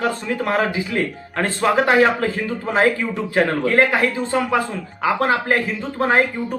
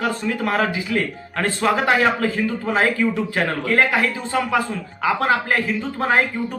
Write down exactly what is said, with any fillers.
सुमित महाराज डिसले आणि स्वागत आहे आपलं हिंदुत्व नायक युट्यूब चॅनलवर। गेल्या काही दिवसांपासून आपण आपल्या हिंदुत्व नायक युट्यूब